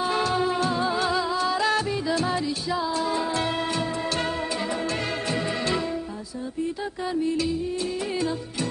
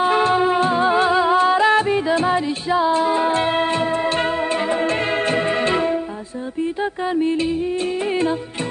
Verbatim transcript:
la vida marchar, passa a vida carmelina.